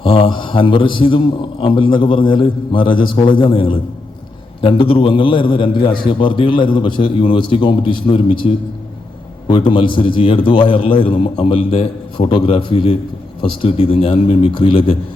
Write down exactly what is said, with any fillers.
ആ അൻവർ റഷീദും അമൽ എന്നൊക്കെ പറഞ്ഞാൽ മഹാരാജാസ് കോളേജാണ് ഞങ്ങൾ. രണ്ട് ധ്രുവങ്ങളിലായിരുന്നു, രണ്ട് രാഷ്ട്രീയ പാർട്ടികളിലായിരുന്നു. പക്ഷേ യൂണിവേഴ്സിറ്റി കോമ്പറ്റീഷന് ഒരുമിച്ച് പോയിട്ട് മത്സരിച്ച് ഈ അടുത്ത് വൈറലായിരുന്നു അമലിൻ്റെ ഫോട്ടോഗ്രാഫിയിൽ ഫസ്റ്റ് കിട്ടിയത്, ഞാൻ മിമിക്രിയിലൊക്കെ